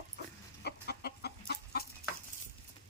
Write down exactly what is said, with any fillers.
(no speech)